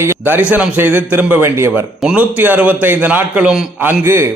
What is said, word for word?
தரிசனம் செய்து திரும்ப வேண்டியவர். முன்னூத்தி அறுபத்தி ஐந்து நாட்களும் அங்கு